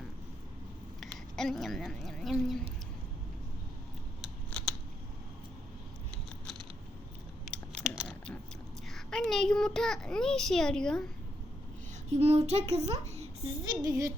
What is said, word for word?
Anne, yumurta ne işe yarıyor? Yumurta kızım sizi büyüt,